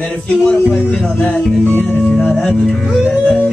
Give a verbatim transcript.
And if you want to pipe in on that at the end, if you're not ad-libbing, that, that